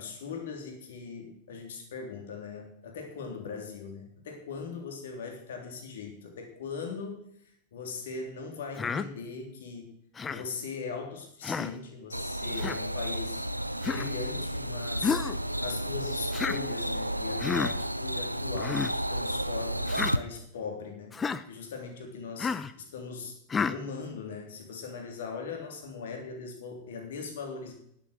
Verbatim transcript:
absurdas e que a gente se pergunta, né? Até quando, Brasil, né? Até quando você vai ficar desse jeito? Até quando você não vai entender que você é autossuficiente, você é um país brilhante, mas as suas escolhas, né, e a sua atitude atual te transformam num país pobre, né? Que justamente é o que nós estamos rumando, né? Se você analisar, olha a nossa moeda e a desvalorização